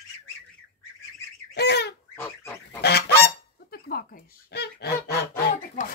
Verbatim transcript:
Що ти квакаєш? Чого ти квакаєш?